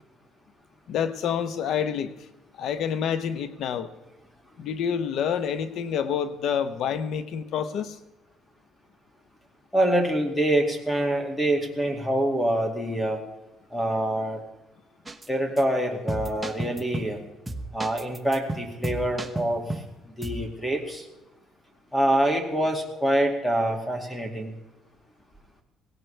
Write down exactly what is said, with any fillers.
That sounds idyllic. I can imagine it now. Did you learn anything about the winemaking process? A little, they expand. They explained how uh, the uh, uh, territory uh, really uh, impact the flavor of the grapes. Uh, it was quite uh, fascinating.